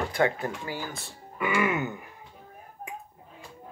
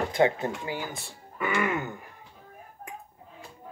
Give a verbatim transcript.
protectant means.